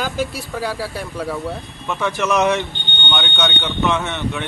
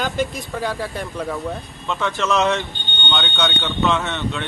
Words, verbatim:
यहाँ पे किस प्रकार का कैंप लगा हुआ है? पता चला है हमारे कार्यकर्ता हैं गणेश